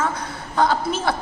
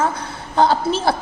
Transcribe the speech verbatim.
अपनी